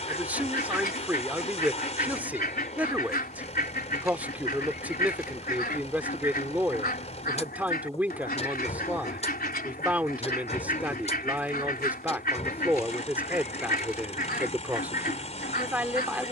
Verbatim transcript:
And as soon as I'm free, I'll be with you. You'll see. Let her wait. The prosecutor looked significantly at the investigating lawyer and had time to wink at him on the sly. We found him in his study, lying on his back on the floor with his head battered in, said the prosecutor. As I live, I